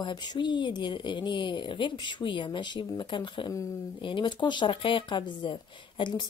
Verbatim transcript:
بشويه ديال يعني غير بشويه، ماشي ما كان يعني ما تكونش رقيقه بزاف. هاد